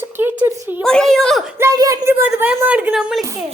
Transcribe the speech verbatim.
ஐயோ லாரி அடிச்சு போது பயமா இருக்கு நம்மளுக்கு.